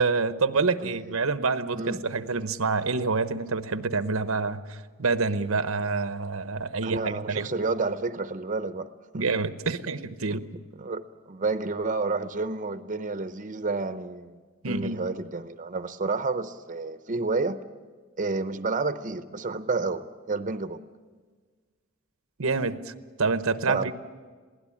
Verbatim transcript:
أه طب بقول لك ايه، بعيدا بقى عن البودكاست مم. والحاجات اللي بنسمعها، ايه الهوايات اللي انت بتحب تعملها بقى؟ بدني بقى، اي حاجه انا شخص تانية. رياضي على فكره، خلي بالك بقى. جامد. اديله. بجري بقى واروح جيم والدنيا لذيذه يعني. دي من م-م. الهوايات الجميله انا بصراحه. بس آه، في هوايه آه، مش بلعبها كتير بس بحبها قوي، هي البينج بونج. جامد. طب انت بتلعب بلعب. ايه؟